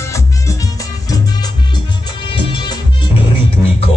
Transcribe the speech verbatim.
rítmico.